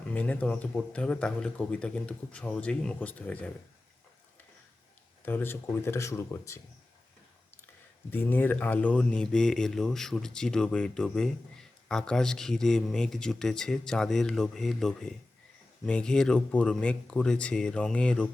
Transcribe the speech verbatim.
মেনে তোমাকে পড়তে হবে, তাহলে কবিতা কিন্তু খুব সহজেই মুখস্থ হয়ে যাবে। তাহলে সব কবিতাটা শুরু করছি। দিনের আলো নিবে এলো, সূর্যি ডোবে ডোবে, আকাশ ঘিরে মেঘ জুটেছে চাঁদের লোভে লোভে, মেঘের ওপর মেঘ করেছে রঙের